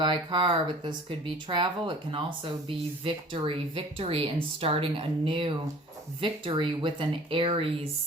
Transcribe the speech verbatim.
by car, but this could be travel. It can also be victory, victory and starting anew, victory with an Aries.